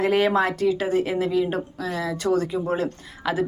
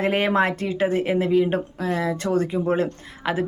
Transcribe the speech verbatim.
അകലെ മാറ്റിയിട്ടത് എന്ന് വീണ്ടും ചോദിക്കുമ്പോൾ അത്